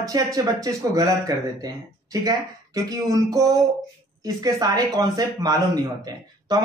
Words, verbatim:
अच्छे अच्छे बच्चे इसको गलत कर देते हैं, ठीक है, क्योंकि उनको इसके सारे कॉन्सेप्ट मालूम नहीं होते हैं। तो